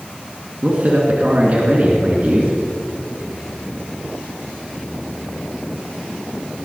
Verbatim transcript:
We'll fit up the car and get ready for you.